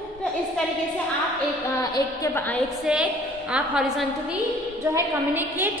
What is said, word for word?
तो इस तरीके से आप एक एक के एक से एक आप हॉरिजॉन्टली जो है कम्युनिकेट